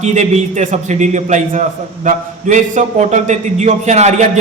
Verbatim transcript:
ਕੀ ਦੇ ਬੀਜ ਤੇ ਸਬਸਿਡੀ ਲਈ ਅਪਲਾਈ ਕਰ ਸਕਦਾ। ਜੋ ਇਸ ਪੋਰਟਲ ਤੇ ਤੀਜੀ ਆਪਸ਼ਨ ਆ ਰਹੀ ਹੈ